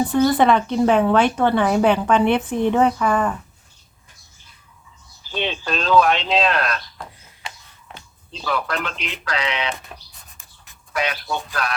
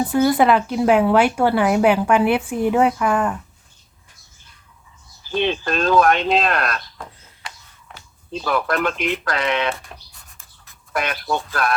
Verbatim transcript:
ซื้อสลากกินแบ่งไว้ตัวไหนแบ่งปัน เอฟ ซี ด้วยค่ะที่ซื้อไว้เนี่ยที่บอกไปเมื่อกี้แปดแปดหกสาม